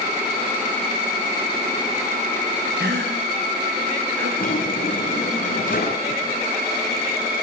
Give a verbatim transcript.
(no speech)